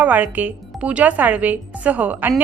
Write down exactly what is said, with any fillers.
वाळके, पूजा साळवे सह अन्य